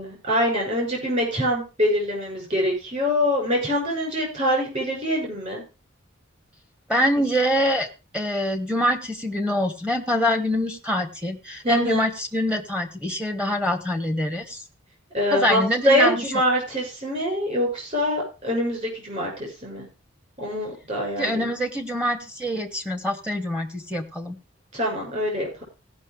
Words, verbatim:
Aynen. Önce bir mekan belirlememiz gerekiyor. Mekandan önce tarih belirleyelim mi? Bence e, cumartesi günü olsun. Hem pazar günümüz tatil. Hı Hem hı. cumartesi günü de tatil. İşleri daha rahat hallederiz. Ee, Pazar günü de Haftaya dinlenmiş oluruz. cumartesi mi yoksa önümüzdeki cumartesi mi? Onu da Ki ayarlayalım. önümüzdeki cumartesiye yetişmez. Haftaya cumartesi yapalım. Tamam, öyle yapalım.